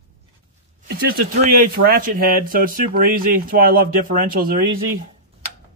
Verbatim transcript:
It's just a three eighths ratchet head, so it's super easy. That's why I love differentials. They're easy.